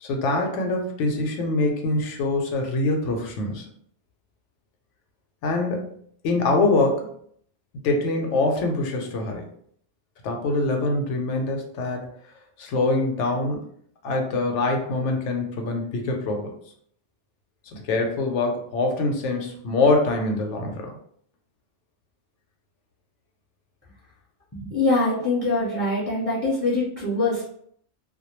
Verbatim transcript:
So that kind of decision making shows a real professionals. And in our work, deadline often pushes to hurry. But Apollo eleven reminds us that slowing down at the right moment can prevent bigger problems. So the careful work often saves more time in the long run. Yeah, I think you're right, and that is very true.